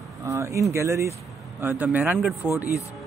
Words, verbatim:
Uh, in galleries, uh, the Mehrangarh Fort is